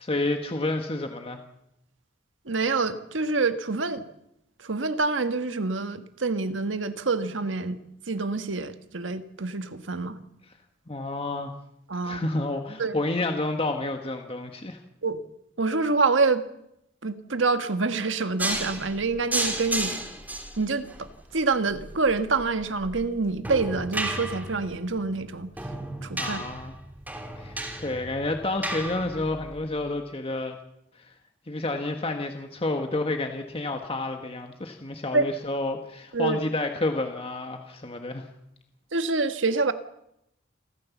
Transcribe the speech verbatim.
所以处分是什么呢？没有，就是处分，处分当然就是什么，在你的那个册子上面记东西之类，不是处分吗？哦，啊，我我对，印象中倒没有这种东西。我我说实话，我也不不知道处分是个什么东西啊，反正应该就是跟你，你就把记到你的个人档案上了，跟你一辈子啊，就是说起来非常严重的那种处分。啊，对，感觉当学生的时候，很多时候都觉得一不小心犯点什么错误，都会感觉天要塌了的样子。什么小的对，时候忘记是，带课本啊什么的。就是学校吧。